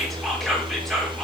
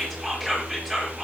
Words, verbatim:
I'll go with it,